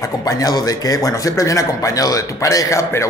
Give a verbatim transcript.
Acompañado de qué? Bueno, siempre viene acompañado de tu pareja, pero